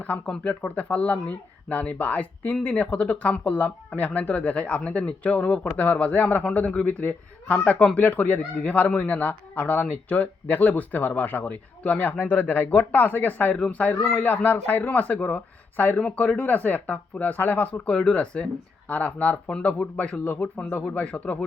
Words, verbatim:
কাম complete করতে পারলাম নি না নি বা আজ তিন দিনে কতটুকু কাম করলাম আমি আপনাদের দেখাই আপনাদের নিশ্চয় অনুভব করতে পারবা যে আমরা পনেরো দিনের ভিতরে কামটা কমপ্লিট করিয়া দিতে পারবো না না আপনারা নিশ্চয় দেখলে বুঝতে পারবা আশা করি। তো আমি আপনাদের দেখাই ঘরটা আছে গিয়ে সাইড রুম সাইড রুম হইলে আপনার সাইড রুম আছে ঘর সাইড রুম করিডোর আছে একটা পুরা সাড়ে পাঁচ ফুট করিডোর আছে আর আপনার পনেরো ফুট বাই ষোলো ফুট পনেরো ফুট বাই সতেরো ফুট